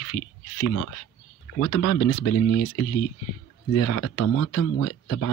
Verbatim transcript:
في الثمار. وطبعا بالنسبة للناس اللي زرع الطماطم وطبعا